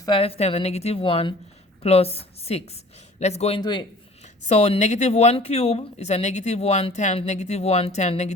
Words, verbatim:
five times the negative one plus six. Let's go into it. So negative one cubed is a negative one times negative one times negative